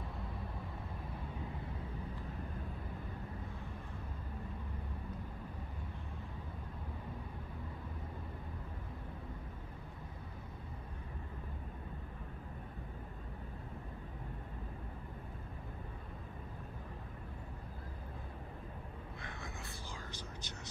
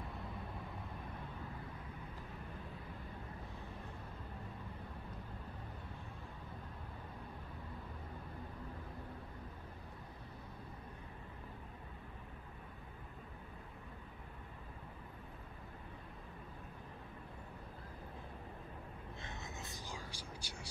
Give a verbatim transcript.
The floors are just